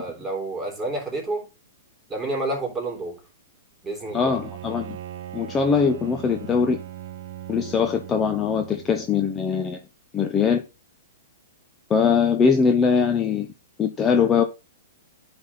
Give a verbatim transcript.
لو اسبانيا خدته، لامين يامال هياخد بالون دور باذن الله. اه طبعا، وان شاء الله يكون واخد الدوري، ولسه واخد طبعا هو الكاس من آه، من الريال. فباذن الله يعني يديها له بقى